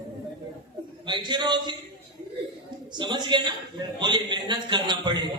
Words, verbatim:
बैठे रहो फिर, समझ गए ना? बोले मेहनत करना पड़ेगा।